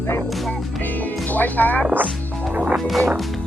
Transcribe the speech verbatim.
ในใน White Park